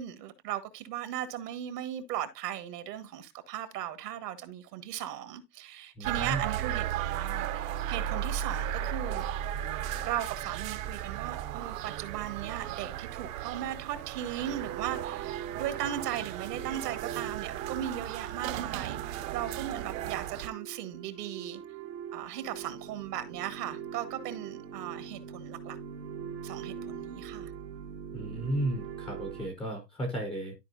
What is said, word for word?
ร เราก็คิดว่าน่าจะไม่ ไม่ปลอดภัยในเรื่องของสุขภาพเรา ถ้าเราจะมีคนที่ สอง ทีเนี้ยอันนี้คือเหตุผลแรก เหตุผลที่ สอง ก็คือ เรากับสามีคุยกันว่า เออ ปัจจุบันเนี่ยเด็กที่ถูกพ่อแม่ทอดทิ้ง หรือว่าด้วยตั้งใจหรือไม่ได้ตั้งใจก็ตามเนี่ย ก็มีเยอะแยะมากมาย เราก็เหมือนแบบอยากจะทำสิ่งดี ๆ อ่า ให้กับสังคมแบบเนี้ยค่ะ ก็ ก็เป็น อ่า เหตุผลหลัก ๆ สอง เหตุผลนี้ค่ะ อืม ครับ โอเค ก็เข้าใจเลย